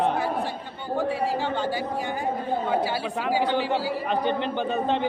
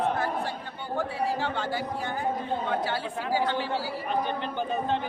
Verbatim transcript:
संख्या को देने का वादा किया है और चालीस सीटें हमें मिलेगी। स्टेटमेंट बदलता भी